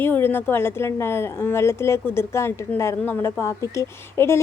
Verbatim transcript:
ഈ ഉഴുന്നൊക്കെ വെള്ളത്തിൽ വെള്ളത്തിൽ കുതിർക്കാൻ ഇട്ടിട്ടുണ്ടായിരുന്നു നമ്മുടെ പാപ്പിക്ക്. ഇഡലി